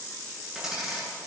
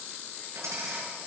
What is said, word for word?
(no speech)